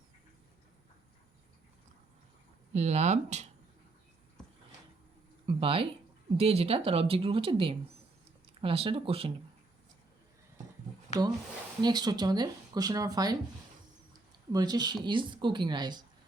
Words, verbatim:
Loved by দে, যেটা তার object group হচ্ছে দেম। লাস্টে একটা কোশ্চেন। তো নেক্সট হচ্ছে আমাদের কোশ্চেন নাম্বার ফাইভ, বলছে শি ইজ কুকিং রাইস।